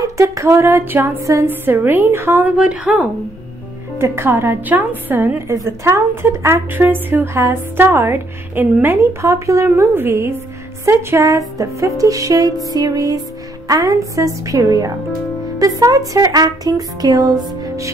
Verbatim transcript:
Dakota Johnson's serene Hollywood home. Dakota Johnson is a talented actress who has starred in many popular movies such as the Fifty Shades series and Suspiria. Besides her acting skills, she